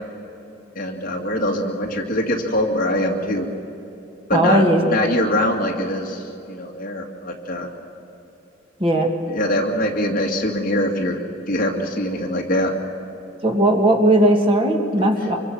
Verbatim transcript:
and, uh, wear those in the winter 'cause it gets cold where I am too. But Oh, not yes. not year-round like it is, you know, there, but, uh Yeah. yeah, that might be a nice souvenir if you're if you happen to see anything like that. So what what were they, sorry? Muffler?